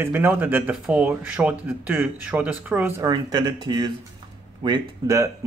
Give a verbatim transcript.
It's been noted that the four short, the two shorter screws are intended to use with the